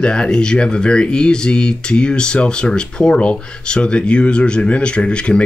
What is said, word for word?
that is you have a very easy to use self-service portal so that users, administrators can make